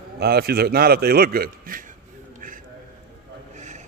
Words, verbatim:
Not if, you, not if they look good.